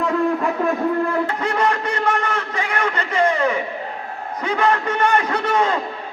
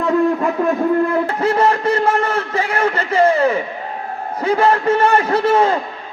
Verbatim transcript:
ছাত্র শিবিরের শিবর্তীর মানুষ জেগে উঠেছে। শিবর্তী নয় শুধু